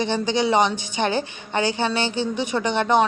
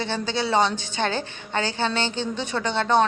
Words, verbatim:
এখান থেকে লঞ্চ ছাড়ে আর এখানে কিন্তু ছোটখাটো